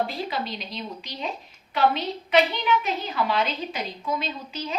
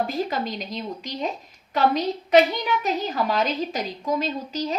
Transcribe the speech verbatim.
कभी कमी नहीं होती है। कमी कहीं ना कहीं हमारे ही तरीकों में होती है।